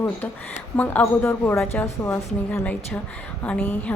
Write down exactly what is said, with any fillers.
होतं. मग अगोदर गोडाच्या सुवासनी घालायच्या आणि ह्या